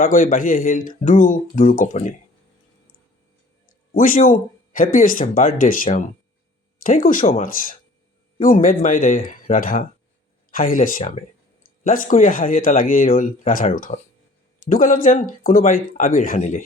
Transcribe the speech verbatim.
বাগৰি বাঢ়ি আহিল দুৰু দুৰু কপনি। Wish U happiest birthday Shyam. Thank you so much. U made my day Radha. হাঁহিলে শ্যামে। লাজকুৰীয়া হাঁহি এটা লাগি ৰ'ল ৰাধাৰ ওঠত। দোকানত যেন কোনোবাই আবিৰ সানিলে।